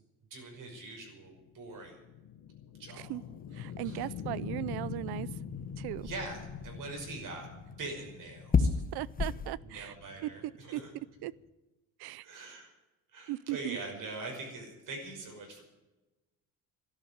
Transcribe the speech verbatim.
doing his usual boring job. And guess what? Your nails are nice too. Yeah, and what does he got? Bitten nails. Nail biter. But yeah, no, I think it, thank you so much for